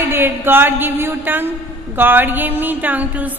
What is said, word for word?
Did God give you tongue? God gave me tongue to